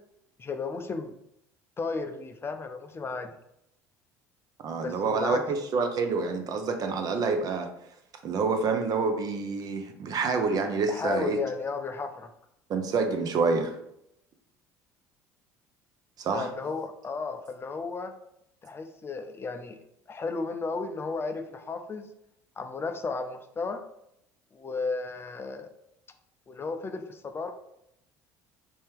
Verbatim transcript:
مش هيبقى موسم طاير بيه، فاهم؟ هيبقى موسم عادي. اه اللي بس هو ولا دلوقتي وحش ولا حلو يعني، انت قصدك كان على الاقل هيبقى اللي هو فاهم اللي هو بي... بيحاول يعني لسه بيحاول ايه، يعني اه بيحفرك. منسجم شويه. فاللي صح. هو اه فاللي هو تحس يعني حلو منه قوي ان هو عرف يحافظ على المنافسه وعلى المستوى و... واللي هو فضل في الصداره.